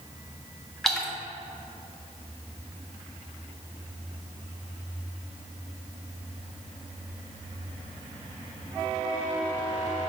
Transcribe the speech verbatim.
(no speech)